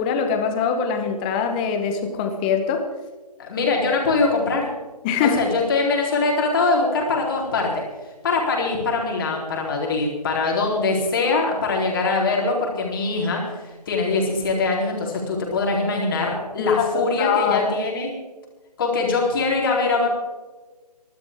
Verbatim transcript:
Lo que ha pasado con las entradas de, de sus conciertos. Mira, yo no he podido comprar. O sea, yo estoy en Venezuela, he tratado de buscar para todas partes. Para París, para Milán, para Madrid, para donde sea, para llegar a verlo, porque mi hija tiene diecisiete años, entonces tú te podrás imaginar la furia que ella tiene con que yo quiero ir a ver a